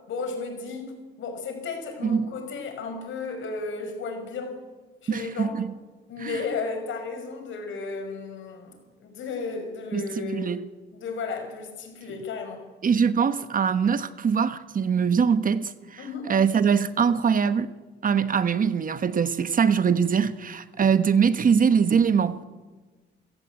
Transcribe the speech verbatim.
Bon, je me dis, bon, c'est peut-être mon Mmh. côté un peu, euh, je vois le bien chez les gens, mais euh, t'as raison de le, de, de Le le, stipuler. de voilà, de le stipuler carrément. Et je pense à un autre pouvoir qui me vient en tête, Mhm. heu, ça doit être incroyable. Ah mais ah mais oui, mais en fait, heu, c'est que ça que j'aurais dû dire, heu, de maîtriser les éléments.